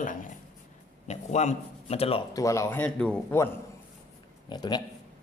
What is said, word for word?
หลังเนี่ยครูว่ามันจะหลอกตัวเราให้ดูอ้วนเนี่ยตัวเนี้ย